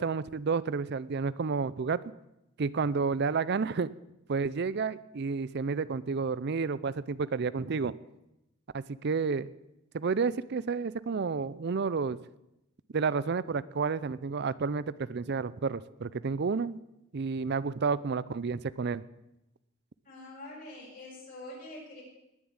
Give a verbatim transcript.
vamos a decir, dos o tres veces al día. No es como tu gato, que cuando le da la gana, pues llega y se mete contigo a dormir o pasa tiempo de calidad contigo. Así que se podría decir que ese, ese es como uno de los de las razones por las cuales también tengo actualmente preferencia a los perros, porque tengo uno y me ha gustado como la convivencia con él. Ah, vale, eso, oye,